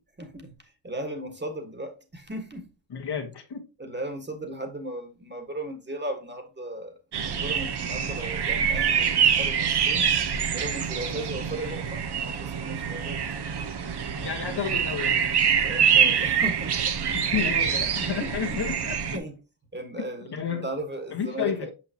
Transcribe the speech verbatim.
الاهلي المتصدر دلوقتي. بجد. الاهلي المتصدر لحد ما ما بيراميدز يلعب النهارده. بيراميدز النهارده لو كان الاهلي بيراميدز لو فاز هو فرق نقطة. يعني هتاخد الدوري ان انت عارف الزمالك